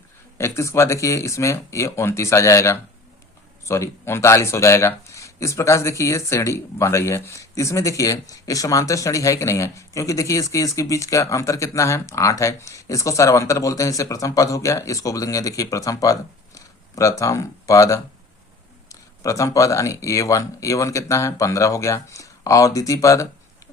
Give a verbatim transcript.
इकतीस के बाद देखिए इसमें ये उनतीस आ जाएगा, सॉरी उनतालीस हो जाएगा। इस प्रकार से देखिए ये श्रेणी बन रही है। इसमें देखिए ये समांतर श्रेणी है कि नहीं है, क्योंकि देखिए इसके इसके बीच का अंतर कितना है, आठ है। इसको सर्वांतर बोलते हैं, इसे प्रथम पद हो गया। इसको बोलेंगे देखिए प्रथम पद, प्रथम पद, प्रथम पद यानी ए वन, ए वन कितना है पंद्रह हो गया। और द्वितीय पद